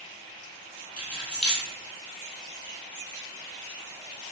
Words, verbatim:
(no speech)